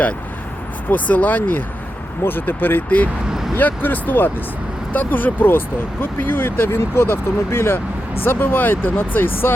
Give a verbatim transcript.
В посиланні можете перейти. Як користуватись? Та дуже просто. Копіюєте він-код автомобіля, забиваєте на цей сайт.